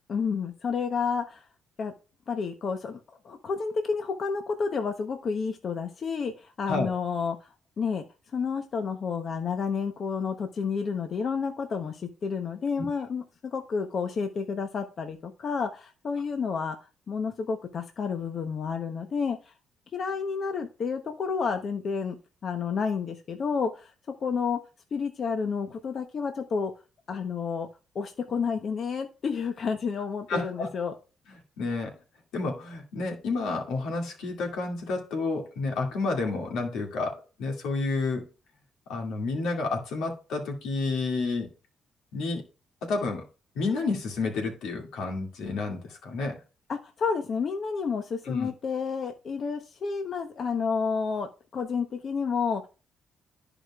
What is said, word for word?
うん、それがやっぱりこう、その、個人的に他のことではすごくいい人だし、あはい。の、ね、その人の方が長年この土地にいるので、いろんなことも知ってるので、うん。まあ、うん、すごくこう教えてくださったりとか、そういうのはものすごく助かる部分もあるので、嫌いになるっていうところは全然あのないんですけど、そこのスピリチュアルのことだけはちょっとあの、押してこないでねっていう感じに思ってるんですよ。ね、でも、ね、今お話聞いた感じだと、ね、あくまでもなんていうか、ね、そういう、あの、みんなが集まった時に、あ、多分みんなに勧めてるっていう感じなんですかね？あ、そうですね。みんなにも勧めうん。ているし、まあ、あの、個人的にも